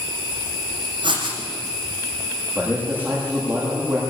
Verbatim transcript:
But if the cycle of blood on the ground